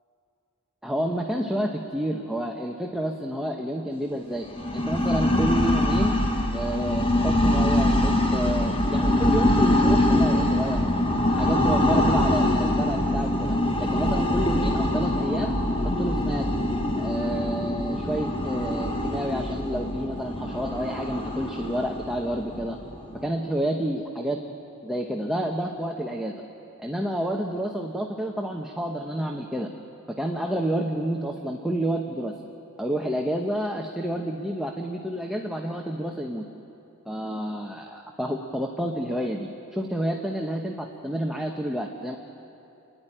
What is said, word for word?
هو ما كانش وقت كتير، هو الفكرة بس إن هو اليوم كان بيبقى إزاي، أنت مثلًا كل يومين آآ تحط مَيّة تحط يعني كل يوم ترش مَيّة صغيرة، حاجات صغيرة كده على الزرع بتاعك وكده، لكن مثلًا كل يومين أو تلات أيام حط له سماد آآ شوية كيماوي عشان لو في مثلًا حشرات أو أي حاجة ما تاكلش الورق بتاع الورد كده، فكانت هواياتي حاجات زي كده، ده ده في وقت الأجازة، إنما وقت الدراسة والضغط وكده طبعًا مش هاقدر إن أنا أعمل كده، فكان أغلب الورد بيموت أصلًا كل وقت الدراسة، أروح الأجازة أشتري ورد جديد وأعتني بيه طول الأجازة، بعدها وقت الدراسة يموت، ف فهو فبطّلت الهواية دي، شُفت هوايات تانية اللي هي تنفع تستمر معايا طول الوقت زي